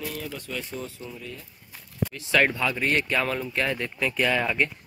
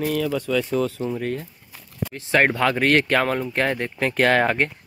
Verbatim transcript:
नहीं है, बस वैसे वो सूंघ रही है। इस साइड भाग रही है, क्या मालूम क्या है, देखते हैं क्या है आगे।